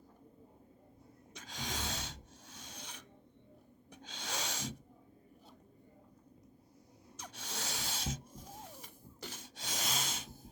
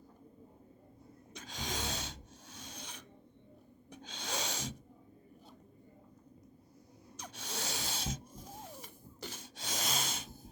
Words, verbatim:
(no speech)